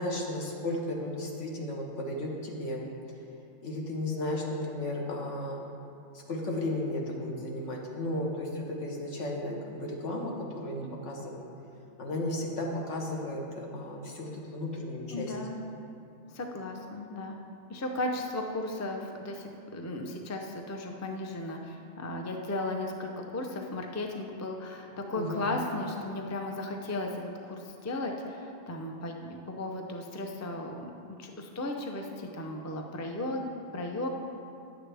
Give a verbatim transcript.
знаешь, насколько, ну, действительно вот подойдет тебе. Или ты не знаешь, например, а, сколько времени это будет занимать. Ну, то есть вот эта изначальная как бы реклама, которую они показывают, она не всегда показывает а, всю вот эту внутреннюю часть. Да, согласна, да. Еще качество курсов до сих м, сейчас тоже понижено. А, Я сделала несколько курсов, маркетинг был такой Мгм. классный, что мне прямо захотелось этот курс сделать. Там по, по поводу стрессоустойчивости, там было про йог, про йогу,